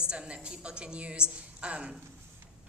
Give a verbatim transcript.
system that people can use um,